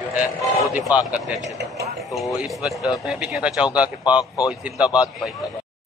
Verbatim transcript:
जो है वो दिफा करते हैं अच्छे से। तो इस वक्त मैं भी कहना चाहूँगा कि पाक फौज जिंदाबाद भाई।